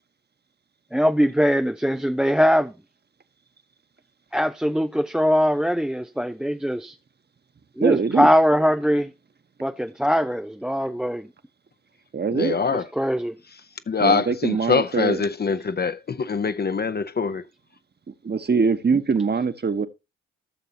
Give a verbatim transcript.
They don't be paying attention. They have absolute control already. It's like they just yeah, just power do. hungry fucking tyrants, dog. Like they are. That's crazy. No, I can see Trump transitioning to that and making it mandatory. But see, if you can monitor what